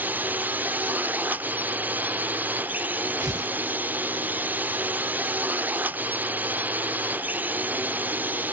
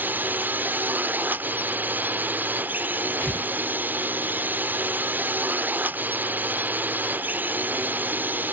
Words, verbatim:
(no speech)